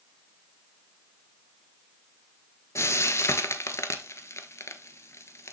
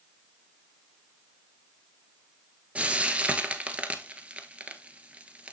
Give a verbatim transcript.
(no speech)